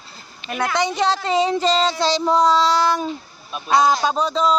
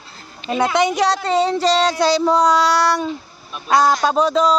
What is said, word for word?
And thank you Ate Angel sa imong uh, pabodo.